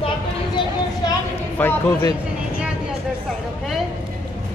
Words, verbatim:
After you get your shot, you can fight COVID. The other side, okay?